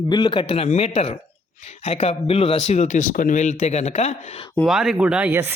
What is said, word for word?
bill కట్టిన metre ఆ యొక్క బిల్లు రసీదు తీసుకొని వెళ్తే కనుక వారికి కూడా ఎస్